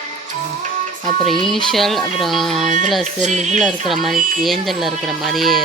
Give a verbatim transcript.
அப்புறம் இனிஷியல், அப்புறம் இதில் செல் இதில் இருக்கிற மாதிரி ஏஞ்சலில் இருக்கிற மாதிரியே